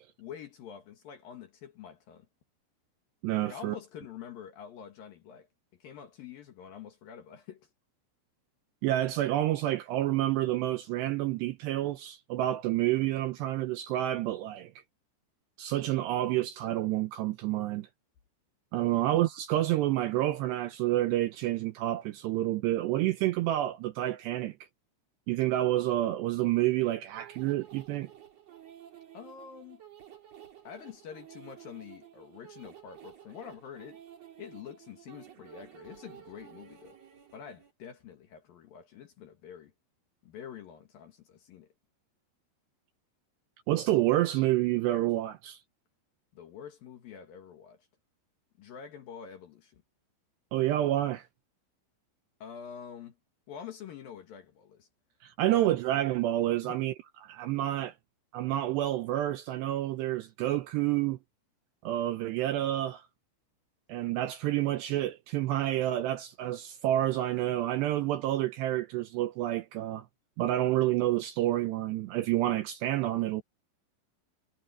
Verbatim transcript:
way too often. It's like on the tip of my tongue. No, I for... almost couldn't remember Outlaw Johnny Black. It came out two years ago, and I almost forgot about it. Yeah, it's like almost like I'll remember the most random details about the movie that I'm trying to describe, but like such an obvious title won't come to mind. I don't know. I was discussing with my girlfriend actually the other day, changing topics a little bit. What do you think about the Titanic? You think that was a was the movie like accurate? You think? Um, I haven't studied too much on the original part, but from what I've heard, it it looks and seems pretty accurate. It's a great movie though, but I definitely have to rewatch it. It's been a very, very long time since I've seen it. What's the worst movie you've ever watched? The worst movie I've ever watched. Dragon Ball Evolution. Oh yeah, why? Um, well, I'm assuming you know what Dragon Ball is. I know what Dragon Ball is. I mean, I'm not, I'm not well versed. I know there's Goku, uh, Vegeta, and that's pretty much it. To my, uh, that's as far as I know. I know what the other characters look like, uh, but I don't really know the storyline. If you want to expand on it.